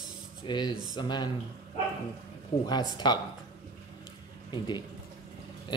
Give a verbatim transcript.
is a man who has talent, indeed.